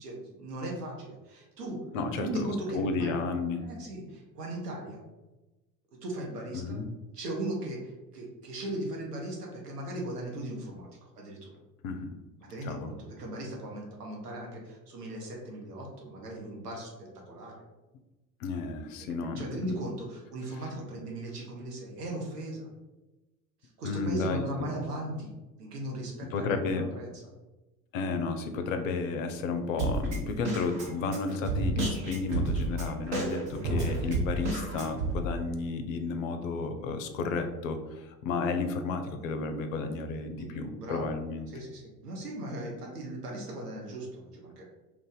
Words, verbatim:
ceh, non è facile. Tu No, certo, rendi lo conto che in studi, Pari anni. eh sì, qua in Italia tu fai il barista, Mh-mh. c'è uno che che che sceglie di fare il barista perché magari guadagna più di un informatico addirittura. Mh-mh. Ma ti rendi Cavolo. conto? Perché un barista può aument ammontare anche su mille e sette, mille e otto, magari in un bar spettacolare. Eh, sì, no. ceh, ti rendi conto? Un informatico prende mille e cinque, mille e sei, è un'offesa. Questo Mh, paese non dai. andrà mai avanti finché non rispetta chi lavora e Potrebbe apprezza. eh, no, sì, potrebbe essere un po' più che altro vanno alzati gli stipendi in modo generale. Non è detto che il barista guadagni in modo, uhm, scorretto, ma è l'informatico che dovrebbe guadagnare di più, Bravo. Sì, probabilmente. sì, sì. No, sì, ma, ehm, infatti il barista guadagna il giusto, ci manche